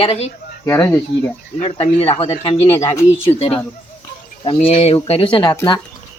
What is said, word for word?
ક્યારે છે ક્યારે જ છીએ રે તમે રાખો ત્યારે સમજીને જાવી છું તરે તમે એવું કર્યું છે ને રાતના